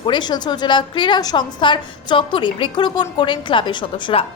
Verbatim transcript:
করে শিলচর জেলা ক্রীড়া সংস্থার চত্বরে বৃক্ষরোপণ করেন ক্লাবের সদস্যরা।